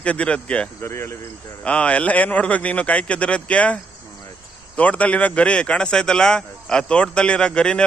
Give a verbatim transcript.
ಕೆದ್ದಿರೋದಕ್ಕೆ ಗರಿ ಹಾ ಎಲ್ಲ ಏನ್ ನೋಡ್ಬೇಕು ನೀನು ಕಾಯಿ ಕೆದ್ದಿರೋದಕ್ಕೆ ತೋಟದಲ್ಲಿರೋ ಗರಿ ಕಾಣಿಸ್ತಾ ಇದ್ದಲ್ಲ ಆ ತೋಟದಲ್ಲಿರೋ ಗರಿನೇ